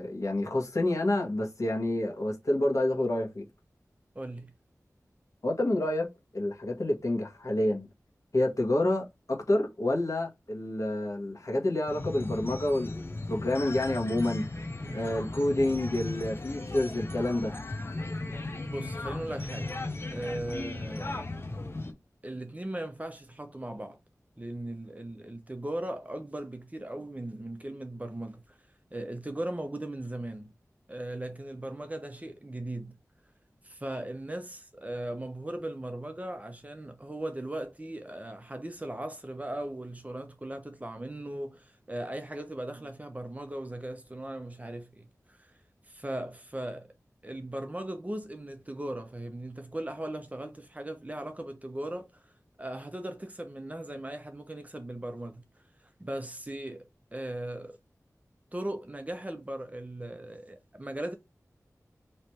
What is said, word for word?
يعني يخصني انا بس، يعني وستيل برضه عايز اخد رايك فيه. قول لي. هو انت من رايك الحاجات اللي بتنجح حاليا هي التجاره اكتر، ولا ال- الحاجات اللي ليها علاقه بالبرمجه والبروجرامنج يعني عموما، آه، الكودينج، الفيتشرز، الكلام ده؟ بص خليني اقول لك حاجه. آه الاتنين ما ينفعش يتحطوا مع بعض، لان ال- ال- التجاره اكبر بكتير قوي من من كلمه برمجه. آه التجاره موجوده من زمان، آه لكن البرمجه ده شيء جديد. فالناس آه، مبهورة بالبرمجة عشان هو دلوقتي آه، حديث العصر بقى، والشغلانات كلها بتطلع منه. آه، أي حاجة بتبقى داخلة فيها برمجة وذكاء اصطناعي ومش عارف ايه. ف ف البرمجة جزء من التجارة، فاهمني؟ انت في كل الأحوال لو اشتغلت في حاجة ليها علاقة بالتجارة آه، هتقدر تكسب منها زي ما أي حد ممكن يكسب بالبرمجة. بس آه، طرق نجاح البر... ال- مجالات